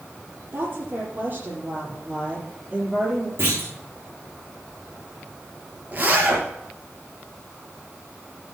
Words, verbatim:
That's a fair question, Why? Inverting...